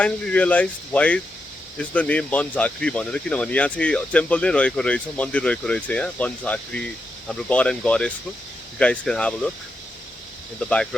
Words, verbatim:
Finally realise why is the name वन झाँक्री भनेर, किनभने यहाँ चाहिँ टेम्पल नै रहेको रहेछ, मन्दिर रहेको रहेछ यहाँ वन झाँक्री, हाम्रो God and गडेसको। You guys can have a look in the background.